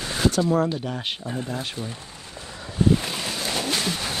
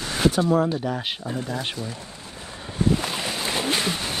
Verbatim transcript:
Put some more on the dash, on the dashboard.